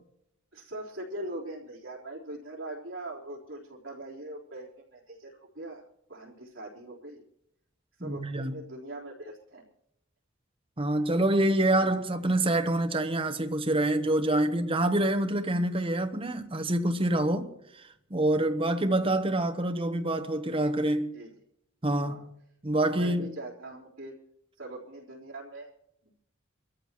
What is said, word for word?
सब सेटल हो गए भैया। मैं तो इधर आ गया, वो जो छोटा भाई है वो बैंक में मैनेजर हो गया, बहन की शादी हो गई। सब अपने बढ़िया। अपने दुनिया में व्यस्त हैं। हाँ चलो यही है यार, अपने सेट होने चाहिए, हंसी खुशी रहे, जो जहाँ भी जहाँ भी रहे, मतलब कहने का ये है अपने हंसी खुशी रहो। और बाकी बताते रहा करो, जो भी बात होती रहा करें। जी जी। हाँ हाँ। बाकी। मैं भी चाहता हूँ कि सब अपनी दुनिया में